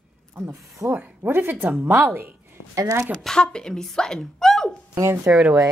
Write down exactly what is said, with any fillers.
on the floor. What if it's a Molly? And then I could pop it and be sweating. Woo! I'm gonna throw it away.